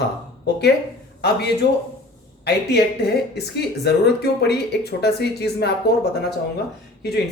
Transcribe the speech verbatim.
हाँ ओके। अब ये जो आईटी एक्ट है इसकी जरूरत क्यों पड़ी, एक छोटा सी चीज मैं आपको और बताना चाहूंगा कि जो